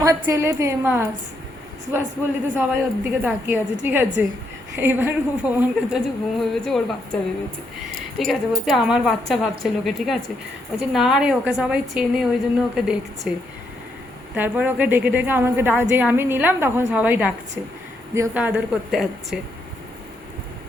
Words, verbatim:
আমার ছেলে ফেমাস। সুভাষ বললি তো সবাই ওর দিকে তাকিয়ে আছে, ঠিক আছে? এইবার ও প্রমাণ করতে হচ্ছে ঘুম ভেবেছে, ওর বাচ্চা ভেবেছে, ঠিক আছে? বলছে আমার বাচ্চা ভাবছে লোকে, ঠিক আছে? বলছে না রে, ওকে সবাই চেনে, ওই জন্য ওকে দেখছে। তারপরে ওকে ডেকে ডেকে আমাকে ডাক, যে আমি নিলাম তখন সবাই ডাকছে, যে ওকে আদর করতে যাচ্ছে।